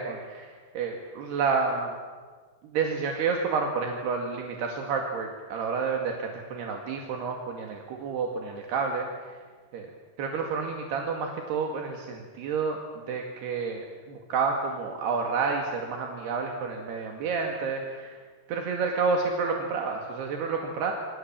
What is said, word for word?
Eh, la decisión que ellos tomaron, por ejemplo, al limitar su hardware a la hora de vender, que antes ponían audífonos, ponían el cubo, ponían el cable, eh, creo que lo fueron limitando más que todo en el sentido de que buscaban como ahorrar y ser más amigables con el medio ambiente, pero al fin y al cabo siempre lo comprabas, o sea, siempre lo comprabas.